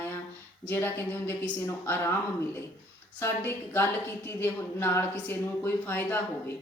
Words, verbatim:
ਆ ਜਿਹੜਾ ਕਹਿੰਦੇ ਹੁੰਦੇ ਕਿਸੇ ਨੂੰ ਆਰਾਮ ਮਿਲੇ, ਸਾਡੀ ਗੱਲ ਕੀਤੀ ਦੇ ਨਾਲ ਕਿਸੇ ਨੂੰ ਕੋਈ ਫਾਇਦਾ ਹੋਵੇ।